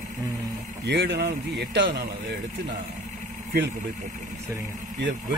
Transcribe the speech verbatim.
ஏழு நாள் வந்து எட்டாவது நாள் அதை எடுத்து நான் ஃபீல்டுக்கு போய் போட்டுருவேன். சரிங்க. இதை